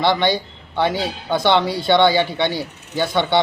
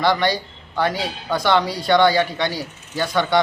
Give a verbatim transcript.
नाही आणि असा आम्ही इशारा या ठिकाणी या सरकार